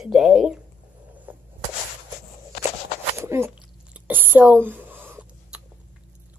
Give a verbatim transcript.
today. So